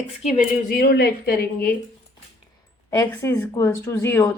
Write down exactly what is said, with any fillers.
x की value zero late करेंगे, x is equals to zero,